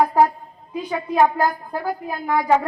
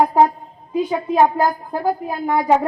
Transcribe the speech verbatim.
असतात ती शक्ती आपल्या सर्व स्त्रियांना जागृत